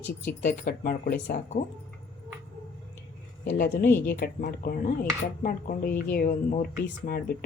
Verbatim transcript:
ಚಿಕ್ಕ ಚಿಕ್ಕದಾಗಿ ಕಟ್ ಮಾಡ್ಕೊಳ್ಳಿ ಸಾಕು. ಎಲ್ಲದನ್ನು ಹೀಗೆ ಕಟ್ ಮಾಡ್ಕೊಳ್ಳೋಣ. ಈಗ ಕಟ್ ಮಾಡಿಕೊಂಡು ಹೀಗೆ ಒಂದು ಮೂರು ಪೀಸ್ ಮಾಡಿಬಿಟ್ಟು